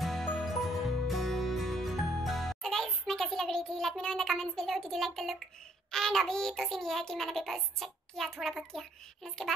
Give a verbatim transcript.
मैं कैसी लग रही थी let me know in the comments below. Did you like the look? And अभी तो सीन ये है कि मैंने पेपर्स चेक किया, थोड़ा बहुत किया, एंड उसके बाद